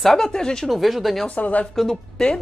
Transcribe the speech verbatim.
Sabe, até a gente não veja o Daniel Salazar ficando pé